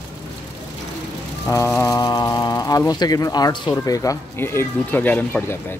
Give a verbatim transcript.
Almost तकरीबन आठ सौ रुपये का ये एक दूध का गैलन पड़ जाता है।